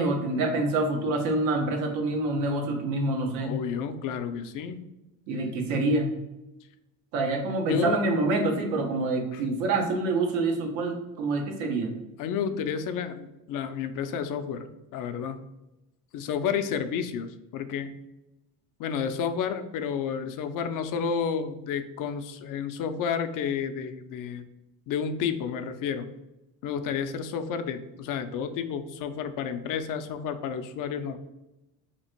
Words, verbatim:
¿O tendría pensado a futuro hacer una empresa tú mismo, un negocio tú mismo, no sé? Obvio, claro que sí. ¿Y de qué sería? O sea, ya como pensaba en el momento, sí, pero como de, si fuera a hacer un negocio de eso, ¿cuál, como de qué sería? A mí me gustaría hacer la, la, mi empresa de software, la verdad. Software y servicios, porque, bueno, de software, pero el software no solo de cons, en software que de, de, de un tipo, me refiero. Me gustaría hacer software de, o sea, de todo tipo, software para empresas, software para usuarios, no.